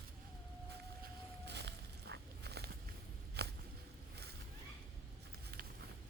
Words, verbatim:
(no speech)